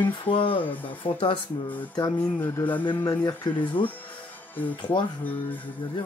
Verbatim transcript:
une fois, bah, Fantasme termine de la même manière que les autres. Euh, trois, je, je veux bien dire.